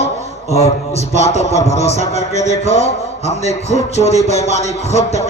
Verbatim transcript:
और इस बातों पर भरोसा करके देखो, हमने खूब चोरी बेईमानी खूब